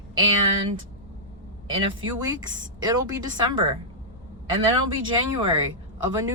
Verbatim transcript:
And in a few weeks, it'll be December. And then it'll be January of a new